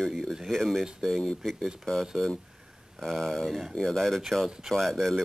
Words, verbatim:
It was a hit and miss thing. You pick this person, um, yeah. you know, they had a chance to try out their little